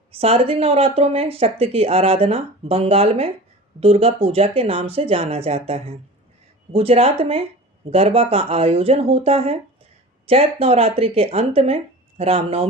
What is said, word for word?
शारदीय नवरात्रों में शक्ति की आराधना बंगाल में दुर्गा पूजा के नाम से जाना जाता है। गुजरात में गरबा का आयोजन होता है। चैत नवरात्रि के अंत में रामनवमी